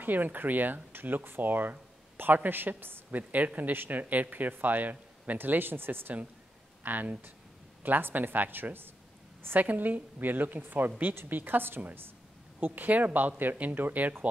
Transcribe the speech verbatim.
here in Korea to look for partnerships with air conditioner, air purifier, ventilation system, and glass manufacturers. Secondly, we are looking for B two B customers who care about their indoor air quality.